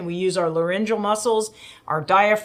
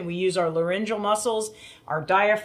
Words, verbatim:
We use our laryngeal muscles, our diaphragm,